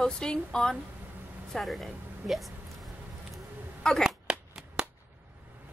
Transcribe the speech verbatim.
Posting on Saturday. Yes. Okay.